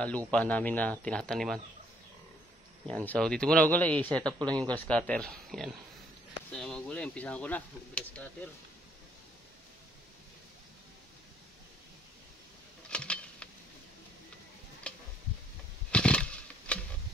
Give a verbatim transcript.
lupa namin na tinataniman. Yan. So dito muna mga gulay, i-set up ko lang yung grass cutter. Yan. So yung mga gulay, umpisahan ko na yung grass cutter.